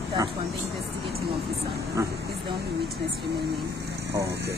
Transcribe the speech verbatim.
That one, the investigating officer, uh. is the only witness remaining. Oh, okay.